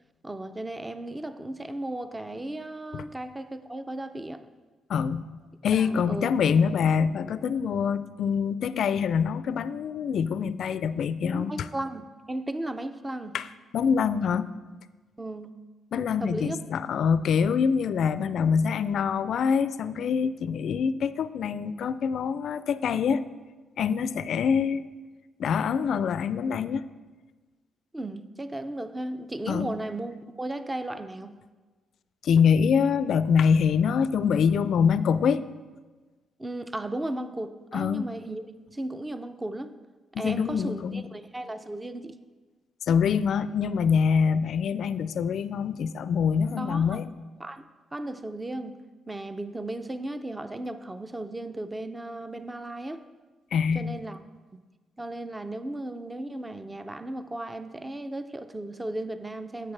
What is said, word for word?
Ờ, cho nên em nghĩ là cũng sẽ mua cái ờ, cái cái cái gói gói gia vị á. Ừ. Ê, Và còn tráng ừ, miệng nữa bà bà có tính mua ừ, trái cây hay là nấu cái bánh gì của miền Tây đặc biệt gì không? bánh flan, em tính là bánh flan. Bánh lăng hả? Ừ, Bánh lăng hợp thì lý chị không? sợ kiểu giống như là ban đầu mình sẽ ăn no quá ấy, xong cái chị nghĩ kết thúc năng có cái món á, trái cây á, ăn nó sẽ đỡ ấn hơn là ăn bánh lăng á. Ừ, trái cây cũng được ha. Chị nghĩ mùa này Ờ. mua mua trái cây loại nào? Chị nghĩ á, đợt này thì nó chuẩn bị vô mùa mang cục ấy. Ừ, ờ đúng rồi, măng cụt. Ơ, Ờ, nhưng mà hình như sinh cũng nhiều măng cụt lắm. À, xin em đúng có nhiều sầu cũng. riêng này hay là sầu riêng chị? Sầu riêng hả? Nhưng mà nhà bạn em ăn được sầu riêng không? Chị sợ mùi nó không Có, bằng ấy. có ăn, có ăn được sầu riêng. Mà bình thường bên Sinh á thì họ sẽ nhập khẩu sầu riêng từ bên ờ, bên Malai á. À, Cho nên là cho nên là nếu mà nếu như mà nhà bạn ấy mà qua, em sẽ giới thiệu thử sầu riêng Việt Nam xem